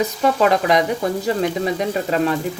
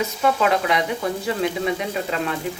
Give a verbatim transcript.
கிறிஸ்பாக போடக்கூடாது, கொஞ்சம் மெது மெதுன்னு இருக்கிற மாதிரி